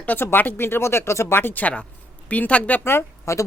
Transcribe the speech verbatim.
একটা হচ্ছে বাটিক প্রিন্টের মধ্যে, একটা হচ্ছে বাটিক ছাড়া। পিন থাকবে আপনার হয়তো